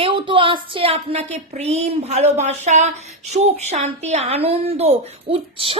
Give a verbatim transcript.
কেউ তো আসছে আপনাকে প্রেম, ভালোবাসা, সুখ, শান্তি, আনন্দ, উচ্ছ